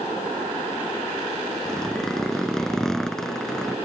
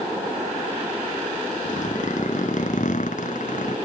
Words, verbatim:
(no speech)